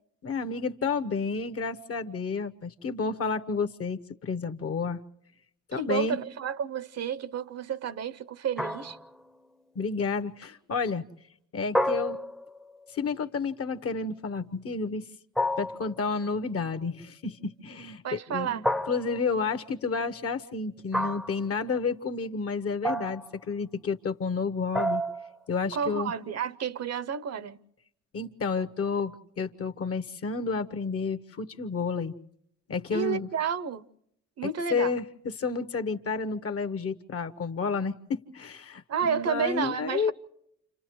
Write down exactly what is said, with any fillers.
Minha amiga, tô bem, graças a Deus, rapaz. Que bom falar com você, que surpresa boa. Tô Que bom bem, também falar com você, que bom que você tá bem, fico feliz. obrigada. Olha, é que eu, se bem que eu também estava querendo falar contigo, para te contar uma novidade. Pode falar. Inclusive, eu acho que tu vai achar assim, que não tem nada a ver comigo, mas é verdade. Você acredita que eu tô com um novo hobby? Eu acho Qual que eu, hobby? Ah, fiquei curiosa agora. então, eu tô, eu tô começando a aprender futevôlei. É que Que eu, legal! é que Muito legal. você, eu sou muito sedentária, nunca levo jeito pra, com bola, né? Ah, eu também não, é mais Mas, fácil.